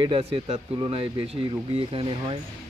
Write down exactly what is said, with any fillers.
Bed আছে তার তুলনায় বেশি রোগী এখানে হয়।